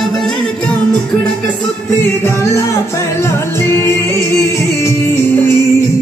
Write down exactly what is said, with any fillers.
मुखड़ा के सुती गाला पहला ली